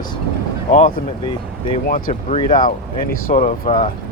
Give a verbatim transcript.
Ultimately, they want to breed out any sort of uh,